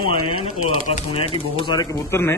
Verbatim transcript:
ਆਏ ਆ ਕੋਲ ਆਪਾਂ ਸੁਣਿਆ ਕਿ ਬਹੁਤ ਸਾਰੇ ਕਬੂਤਰ ਨੇ